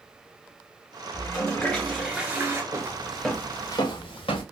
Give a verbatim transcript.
(no speech)